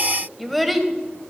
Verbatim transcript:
You ready?